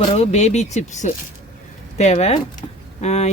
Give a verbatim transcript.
ஒரு baby chips தேவை.